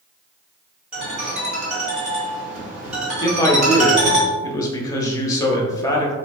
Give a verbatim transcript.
If I did, it was because you so emphatically